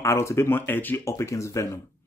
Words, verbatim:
adult, a bit more edgy up against Venom.